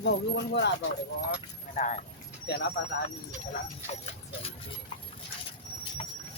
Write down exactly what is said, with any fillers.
บอกลูกว่าว่าบอกเลยว่าไม่ได้แต่ละภาษามีแต่ละมีเป็นเสียงที่